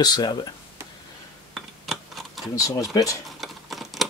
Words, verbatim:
this out of it. Different size bit.